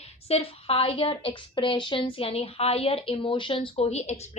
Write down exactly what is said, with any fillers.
सिर्फ higher expressions यानी higher emotions को ही एक्सप्रेस